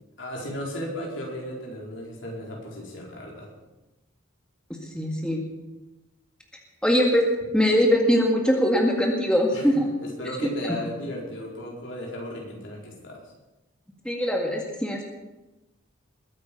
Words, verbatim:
Así no sepa, qué horrible tener uno que estar en esa posición, la verdad. Sí, sí. Oye, pues me he divertido mucho jugando contigo. Espero que te haya divertido un poco de ese aburrimiento en el que estabas. Sí, la verdad es que sí me